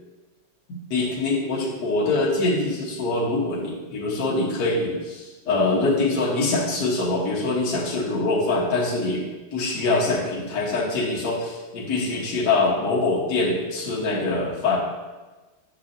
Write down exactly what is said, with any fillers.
你你我我的建议是说，如果你比如说你可以呃认定说你想吃什么，比如说你想吃卤肉饭，但是你不需要像平台上建议说你必须去到某某店吃那个饭。